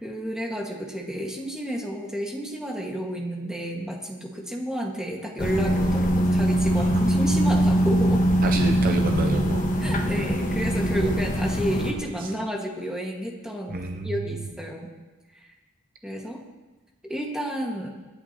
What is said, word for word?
그래가지고 되게 심심해서 되게 심심하다 이러고 있는데 마침 또 그 친구한테 딱 연락이 오더라고. 자기 지금 엄청 심심하다고. 다시 다시 만나자고. 네, 그래서 결국 그냥 다시 일찍 만나가지고 여행했던 기억이 음. 있어요. 그래서 일단